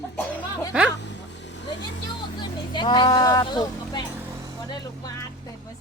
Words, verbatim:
ฮะเลยยินยู่ขึ้นในแจ็คไหนจะลงกระแปะพอได้ลูกมาเต็มไป